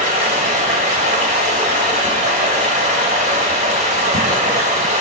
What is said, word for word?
(no speech)